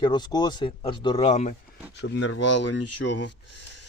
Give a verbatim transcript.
розкоси аж до рами, щоб не рвало нічого.